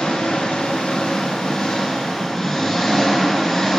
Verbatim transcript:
(no speech)